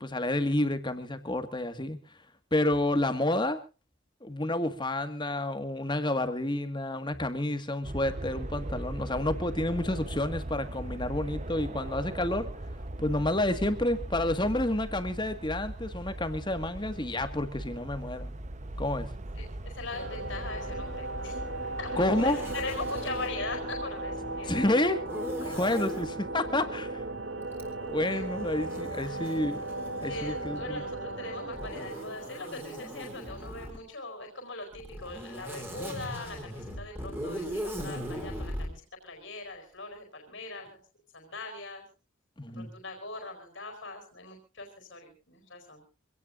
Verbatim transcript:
pues al aire libre, camisa corta y así. Pero la moda, una bufanda, una gabardina, una camisa, un suéter, un pantalón, o sea, uno puede- tiene muchas opciones para combinar bonito y cuando hace calor, pues nomás la de siempre. Para los hombres, una camisa de tirantes o una camisa de mangas y ya, porque si no me muero. ¿Cómo es? Sí, esa es la desventaja de ser hombre. ¿Cómo? Tenemos mucha variedad, ¿no lo ves? ¿Sí? Bueno, sí, sí. Bueno, ahí sí, ahí sí, ahí sí. Sí, sí, bueno, sí. nosotros tenemos más variedad de moda. Sí, lo que tú dices es cierto, que uno ve mucho, es como lo típico, la bermuda, la camiseta de pronto de mesa, rayando la camiseta playera, de flores, de palmeras, sandalias, de Ujú. pronto una gorra, unas gafas, no hay mucho accesorio, tienes razón.